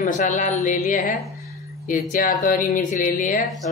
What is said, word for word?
मसाला ले लिया है, ये चार तोरी मिर्च ले लिया है।